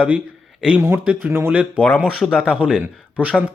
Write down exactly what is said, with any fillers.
দাবি। এই মুহূর্তে তৃণমূলের পরামর্শদাতা হলেন প্রশান্ত